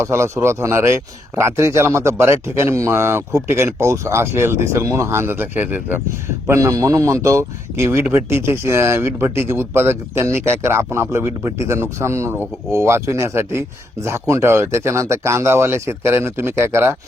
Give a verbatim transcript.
पावसाला सुरुवात होणार आहे. रात्रीच्याला मात्र बऱ्याच ठिकाणी खूप ठिकाणी पाऊस असलेला दिसेल म्हणून हा अंदाज लक्षात येतं. पण म्हणून म्हणतो की वीटभट्टीचे वीटभट्टीचे उत्पादक त्यांनी काय करा, आपण आपलं वीटभट्टीचं नुकसान वाचविण्यासाठी झाकून ठेवावे. त्याच्यानंतर कांदावाल्या शेतकऱ्यांनी तुम्ही काय करा,